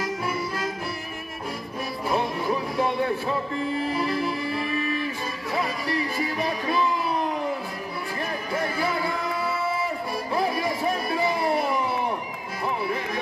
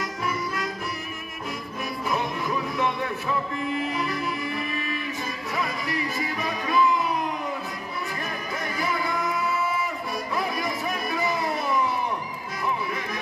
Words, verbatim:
Conjunto de Sopis, Santísima Cruz, siete llagas, doble centro.